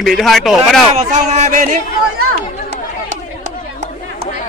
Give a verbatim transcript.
Bị hai tổ bắt đầu.